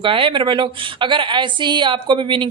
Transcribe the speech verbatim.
है मेरे भाई लोग। अगर ऐसे ही आपको भी विनिंग